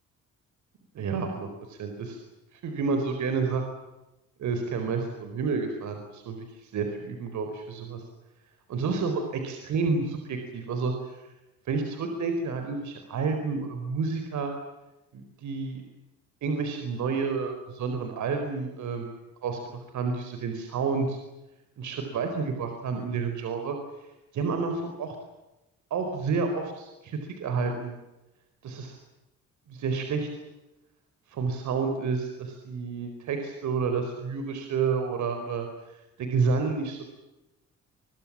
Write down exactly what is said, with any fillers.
Ja, hundert Prozent. Das, wie man so gerne sagt, es kein Meister vom Himmel gefallen. Da muss man wirklich sehr viel üben, glaube ich, für sowas. Und so ist es aber extrem subjektiv. Also, wenn ich zurückdenke an irgendwelche Alben oder Musiker, die irgendwelche neue, besonderen Alben ähm, rausgebracht haben, die so den Sound einen Schritt weitergebracht haben in deren Genre, die haben am Anfang auch, auch sehr oft Kritik erhalten, dass es sehr schlecht vom Sound ist, dass die Texte oder das Lyrische oder, oder der Gesang nicht so